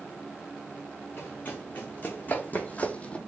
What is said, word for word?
(no speech)